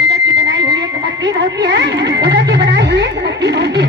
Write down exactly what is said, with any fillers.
उधर की बनाई हुई एक मस्जिद होती है, उधर की बनाई हुई एक मस्जिद होती है।